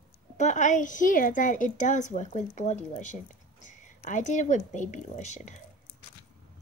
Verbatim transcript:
But I hear that it does work with body lotion. I did it with baby lotion.